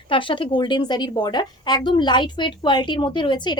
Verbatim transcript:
তার সাথে গোল্ডেন জারির বর্ডার, একদম লাইট ওয়েট কোয়ালিটির মধ্যে রয়েছে।